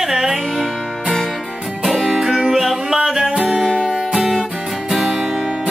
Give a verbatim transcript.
ない僕はまだ